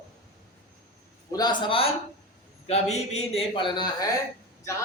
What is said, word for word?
पूरा सवाल कभी भी नहीं पढ़ना है।